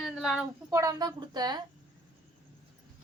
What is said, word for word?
இதில் ஆனால் உப்பு போடாமல் தான் கொடுத்தேன்.